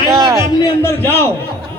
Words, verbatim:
ગામની અંદર જાઓ